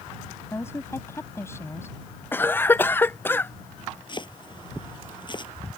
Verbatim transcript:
Those who had kept their shares